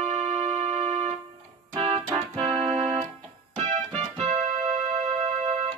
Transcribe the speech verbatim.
(no speech)